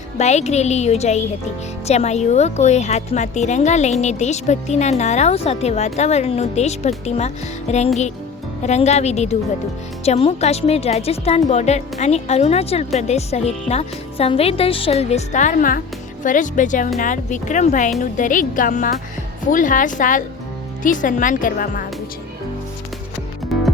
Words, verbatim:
Bike rally યોજાઈ હતી, જેમાં યુવકોએ હાથમાં તિરંગા લઈને દેશભક્તિના નારાઓ સાથે વાતાવરણનું દેશભક્તિમાં રંગી રંગાવી દીધું હતું. જમ્મુ કાશ્મીર, રાજસ્થાન બોર્ડર અને અરુણાચલ પ્રદેશ સહિતના સંવેદનશીલ વિસ્તારમાં ફરજ બજાવનાર વિક્રમભાઈનું દરેક ગામમાં ફૂલહાર શાલથી સન્માન કરવામાં આવ્યું છે.